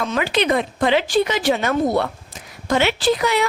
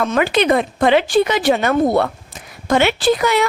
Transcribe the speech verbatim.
ब्राह्मण के घर भरत जी का जन्म हुआ। भरत जी का यह